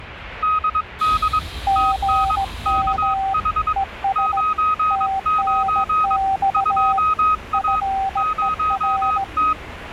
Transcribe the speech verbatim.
(no speech)